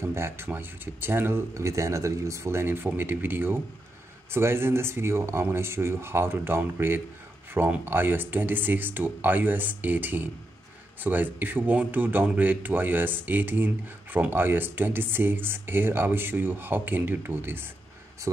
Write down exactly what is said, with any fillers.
Welcome back to my YouTube channel with another useful and informative video. So guys, in this video I'm going to show you how to downgrade from i O S twenty-six to i O S eighteen. So guys, if you want to downgrade to i O S eighteen from i O S twenty-six, here I will show you how can you do this. So